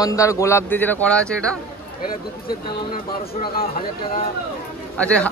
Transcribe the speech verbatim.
মন্দার গোলাপ দিয়ে যেটা করা আছে এটা এটা দু পিসের দাম আপনার বারোশো টাকা, হাজার টাকা। আচ্ছা